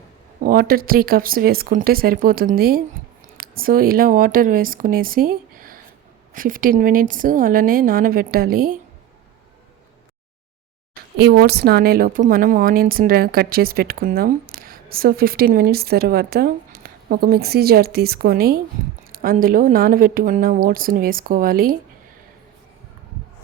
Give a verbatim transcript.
Water three cups వేసుకుంటే సరిపోతుంది. So ఇలా వాటర్ వేసుకునేసి ఫిఫ్టీన్ మినిట్స్ అలానే నానబెట్టాలి. ఈ ఓట్స్ నానేలోపు మనం ఆనియన్స్ని కట్ చేసి పెట్టుకుందాం. సో ఫిఫ్టీన్ మినిట్స్ తర్వాత ఒక మిక్సీ జార్ తీసుకొని అందులో నానబెట్టి ఉన్న ఓట్స్ని వేసుకోవాలి.